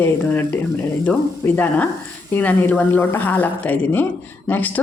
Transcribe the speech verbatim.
ಇದು ಆಮೇಲೆ ಇದು ವಿಧಾನ. ಈಗ ನಾನು ಇಲ್ಲಿ ಒಂದು ಲೋಟ ಹಾಲು ಹಾಕ್ತಾಯಿದ್ದೀನಿ. ನೆಕ್ಸ್ಟು